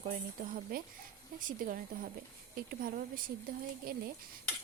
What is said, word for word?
করে নিতে হবে, সিদ্ধ করে নিতে হবে। একটু ভালোভাবে সিদ্ধ হয়ে গেলে